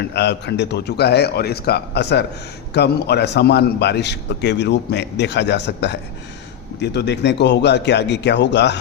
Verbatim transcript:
खंडित हो चुका है और इसका असर कम और असमान बारिश के रूप में देखा जा सकता है। ये तो देखने को होगा कि आगे क्या होगा।